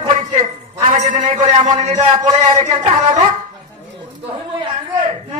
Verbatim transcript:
করেছে আমি যদি নেই করে এমন নিদয়া পড়ে রেখে তাহলে